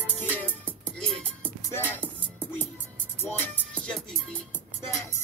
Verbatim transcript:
give it back. We want Chevy beat back.